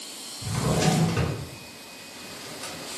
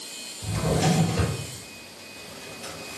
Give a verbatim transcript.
(no speech)